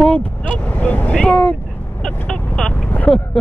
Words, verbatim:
Boom! Nope. Boom! What the fuck?